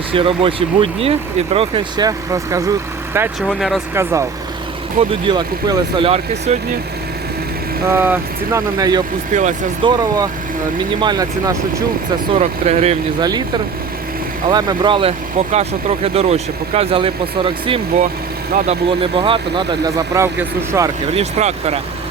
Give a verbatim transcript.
Ще робочі будні і трохи ще розкажу те, чого не розказав. По ходу діла купили солярки сьогодні. Е, ціна на неї опустилася здорово. Е, мінімальна ціна, що чув, це сорок три гривні за літр. Але ми брали поки що трохи дорожче. Поки взяли по сорок сім, бо треба було небагато, треба для заправки сушарки, верніше трактора.